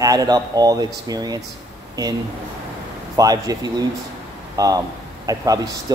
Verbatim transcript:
added up all the experience in five Jiffy Lubes, um, I probably still